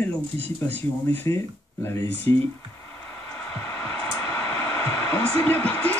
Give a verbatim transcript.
L'anticipation, en effet. La vessie. Oh, c'est bien parti.